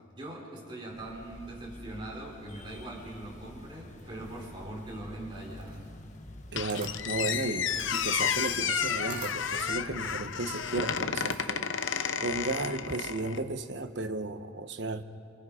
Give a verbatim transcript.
Yo estoy ya tan decepcionado que me da igual quién lo compre, pero por favor que lo venda ya. Claro, no, bueno, y, y que saque lo que se adelante, porque eso es lo que mi gerente se quiere, ¿no? O sea, que venga el presidente que sea, pero, o sea,